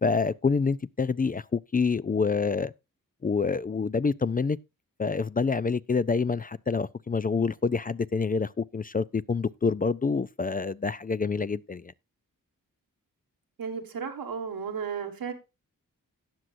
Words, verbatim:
فكون إن أنتِ بتاخدي أخوكِ و و وده بيطمنِّك، فافضلي اعملي كده دايمًا حتى لو أخوكِ مشغول، خدي حد تاني غير أخوكِ مش شرط يكون دكتور برضه، فده حاجة جميلة جدًا يعني. يعني بصراحة آه، هو أنا فعلًا